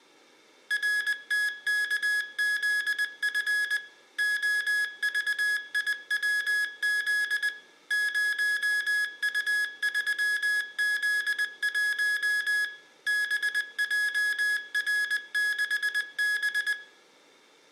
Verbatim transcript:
(no speech)